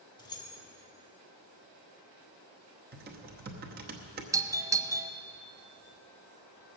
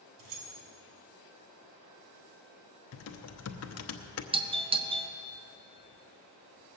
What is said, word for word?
(no speech)